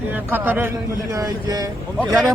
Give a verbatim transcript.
কাতারের যে